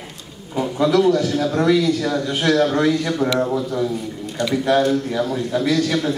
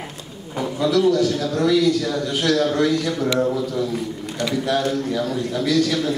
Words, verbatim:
Con, con dudas en la provincia, yo soy de la provincia, pero ahora voto en, en capital, digamos, y también siempre